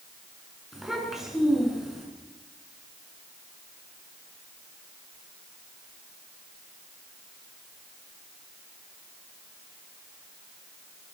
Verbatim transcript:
Puppy.